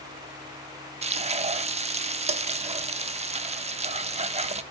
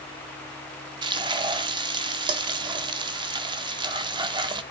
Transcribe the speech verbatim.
(no speech)